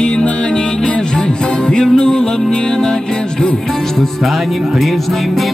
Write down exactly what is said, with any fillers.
Нежность вернула мне надежду, что станем прежними.